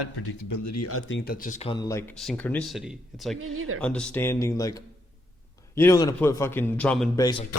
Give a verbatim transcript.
predictability. I think that's just kind of like synchronicity. It's like understanding, like, you're not gonna put fucking drum and bass like